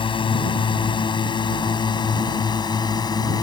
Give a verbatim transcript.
(no speech)